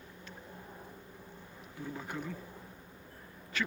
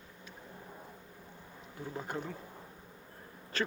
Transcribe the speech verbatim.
Dur bakalım. Çık.